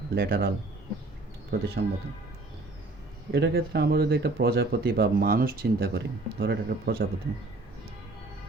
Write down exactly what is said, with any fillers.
Lateral প্রতিসাম্যতা। এটার ক্ষেত্রে আমরা যদি একটা প্রজাপতি বা মানুষ চিন্তা করি, ধরো এটা একটা প্রজাপতি,